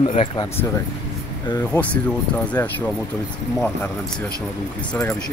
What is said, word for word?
Reklám szöveg. Hosszú idő óta az első albumot, amit marhára nem szívesen adunk vissza, legalábbis